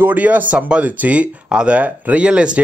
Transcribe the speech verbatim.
கோடியா சம்பாதிச்சு அதை ரியல் எஸ்டேட்